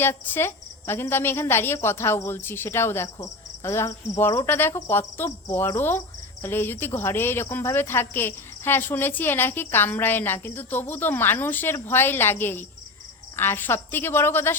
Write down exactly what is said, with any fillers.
যাচ্ছে বা কিন্তু আমি এখানে দাঁড়িয়ে কথাও বলছি, সেটাও দেখো। বড়টা দেখো কত বড়, তাহলে এই যদি ঘরে এরকমভাবে থাকে, হ্যাঁ শুনেছি এ নাকি কামড়ায় না, কিন্তু তবু তো মানুষের ভয় লাগেই। আর সব থেকে বড় কথা